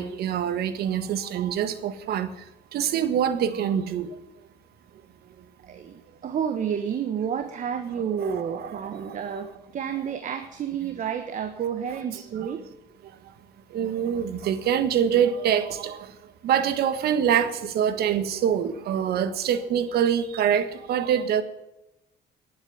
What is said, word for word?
uh, rating assistant just for fun to see what they can do. Oh, really? What have you found? Uh, can they actually write a coherent story? Mm, they can generate text, but it often lacks a certain soul. Uh, it's technically correct, but it does